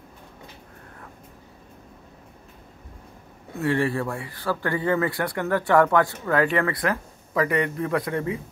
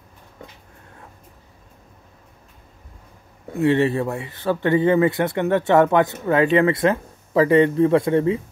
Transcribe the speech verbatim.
ये देखिए भाई, सब तरीके के मिक्स है इसके अंदर, चार पांच वैरायटियाँ मिक्स है, पटेज भी बसरे भी।